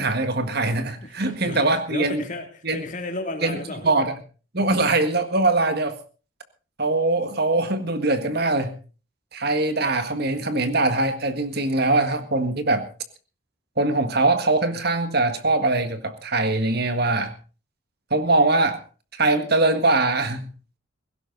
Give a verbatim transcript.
หาอะไรกับคนไทยนะเพียงแต่ว่าเรียนเป็นแค่เรียนเป็นแค่ในโลกออนไลเรียนน์หรือคีเปล่าย์บอร์ดอะโลกออนไลน์โลกโลกออนไลน์เนี่ยเขาเขาดูเดือดกันมากเลย ไทยด่าเขมรเขมรด่าไทย แต่จริง ๆ แล้วอะถ้าคนที่แบบ คนของเขาอะเขาค่อนข้างจะชอบอะไรเกี่ยวกับไทยในแง่ว่าเขามองว่าไทยมันเจริญกว่า